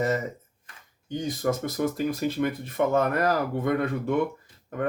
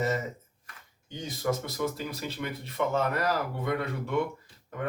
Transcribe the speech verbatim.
É, isso, as pessoas têm um sentimento de falar, né? Ah, o governo ajudou. Na verdade,